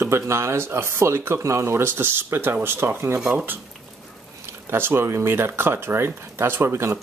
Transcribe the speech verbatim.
The bananas are fully cooked now. Notice the split I was talking about. That's where we made that cut, right? That's where we're going to